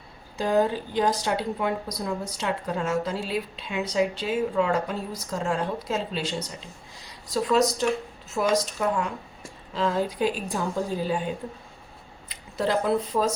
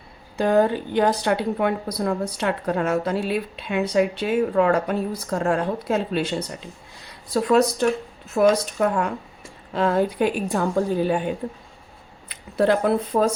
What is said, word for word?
तर या स्टार्टिंग पॉईंटपासून आपण स्टार्ट करणार आहोत आणि लेफ्ट हँड साईडचे रॉड आपण यूज करणार आहोत कॅल्क्युलेशनसाठी. सो फर्स्ट फर्स्ट पहा इथे काही एक्झाम्पल दिलेले आहेत. तर आपण फर्स्ट